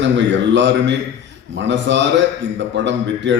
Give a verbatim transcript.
எல்லாருமே மனசார இந்த படம் வெற்றி